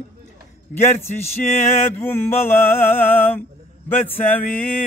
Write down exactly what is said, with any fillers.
گەرچی شێت بووم بەڵام بەچاوی